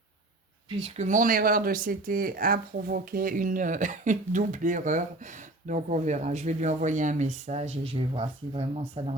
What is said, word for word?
puisque mon erreur de C T a provoqué une, une double erreur. Donc on verra, je vais lui envoyer un message et je vais voir si vraiment ça l'en